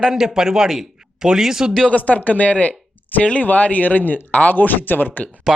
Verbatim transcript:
നടന്റെ പരിപാടിയിൽ പോലീസ് ഉദ്യോഗസ്ഥർക്ക് നേരെ ചെളി വാരി എറിഞ്ഞ് ആഘോഷിച്ചവർക്ക്